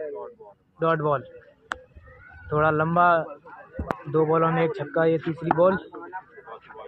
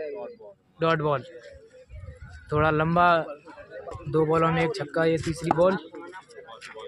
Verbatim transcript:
Dot ball. थोड़ा लंबा, दो बॉलों में एक छक्का, ये तीसरी बॉल।